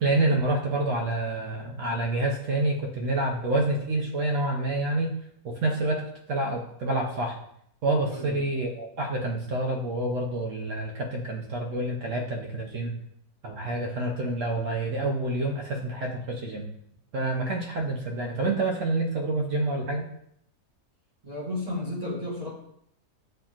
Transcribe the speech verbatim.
لان لما رحت برضو على على جهاز تاني كنت بنلعب بوزن تقيل شويه نوعا ما يعني، وفي نفس الوقت كنت بلعب كنت بلعب صح. فهو بص لي، احمد كان مستغرب، وهو برضو ال- الكابتن كان مستغرب، بيقول لي انت لعبت قبل كده في جيم او حاجه؟ فانا قلت لهم لا والله، دي اول يوم اساسا في حياتي اخش جيم. فما كانش حد مصدقني. طب انت مثلا ليك تجربه في جيم ولا حاجه؟ لا بص انا نزلت قبل كده بصراحه.